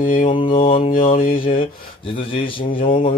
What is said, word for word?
音の安家理学実地心象